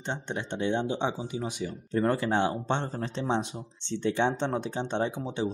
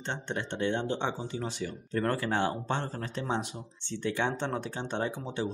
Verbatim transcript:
te la estaré dando a continuación. Primero que nada, un pájaro que no esté manso, si te canta no te cantará como te gusta